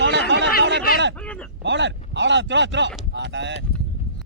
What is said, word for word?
bowler bowler bowler bowler bowler bowler throw throw आता है